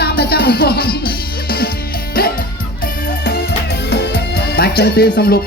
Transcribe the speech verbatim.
ตามแต่เจ้าบอกปัจจัยตีสำลุก